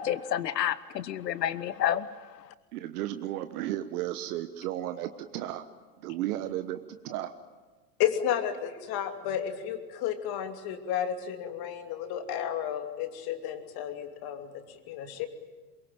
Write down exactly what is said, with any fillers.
It's on the app. Could you remind me how? Yeah, just go up and hit where it say join at the top. Do we have it at the top? It's not at the top, but if you click on to Gratitude and Rain, the little arrow, it should then tell you um, that you, you know, share.